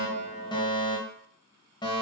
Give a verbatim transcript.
(no speech)